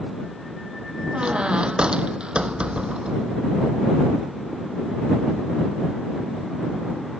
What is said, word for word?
(no speech)